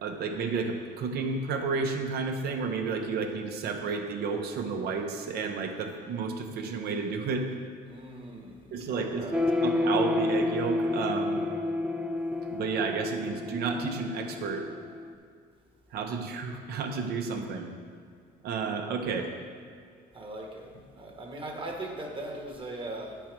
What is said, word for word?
a, like maybe like a cooking preparation kind of thing, where maybe like you like need to separate the yolks from the whites, and like the most efficient way to do it is to like just pump out the egg yolk. Um, but yeah, I guess it means do not teach an expert how to do how to do something. Uh, okay. I like it. I, I mean, I, I think that that is a uh,